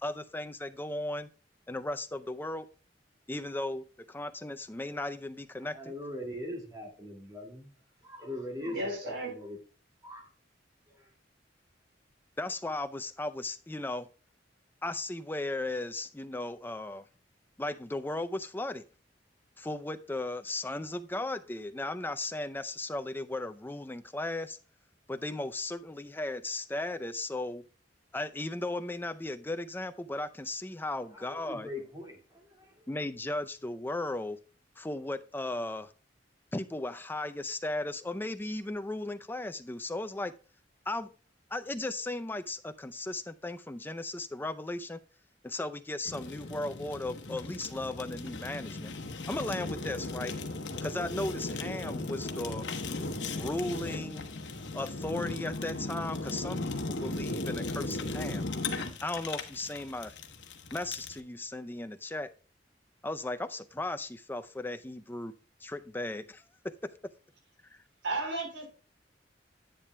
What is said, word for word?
other things that go on in the rest of the world, even though the continents may not even be connected? It already is happening, brother. It already is yes, happening. Sir. That's why I was, I was, you know, I see whereas, you know, uh, like the world was flooded for what the sons of God did. Now, I'm not saying necessarily they were a ruling class, but they most certainly had status. So I, even though it may not be a good example, but I can see how God may judge the world for what uh, people with higher status or maybe even the ruling class do. So it's like, I, I, it just seemed like a consistent thing from Genesis to Revelation until we get some new world order, or at least love underneath management. I'm gonna land with this, right? Because I noticed Ham was the ruling authority at that time, because some people believe in the curse of Ham. I don't know if you seen my message to you, Cindy, in the chat. I was like, I'm surprised she fell for that Hebrew trick bag. I meant to